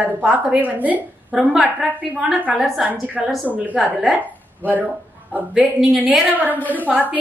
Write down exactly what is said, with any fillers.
அது பார்க்கவே வந்து ரொம்ப அட்ராக்டிவான கலர்ஸ், அஞ்சு கலர்ஸ் உங்களுக்கு அதுல வரும். நீங்க நேரா வரும்போது பார்த்தே